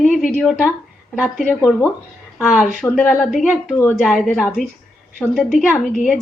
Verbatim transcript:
এই ভিডিওটা রাত্রিরে করব আর সন্ধ্যাবেলার দিকে একটু জায়েদের আবির সন্ধ্যের দিকে আমি গিয়ে